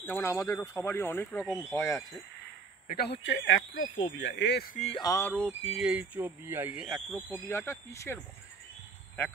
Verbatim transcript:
যেমন আমাদেরও সবারই অনেক রকম ভয় আছে, এটা হচ্ছে acrophobia, A C R O P H O B I A. অ্যাক্রোফোবিয়াটা কিসের ভয়?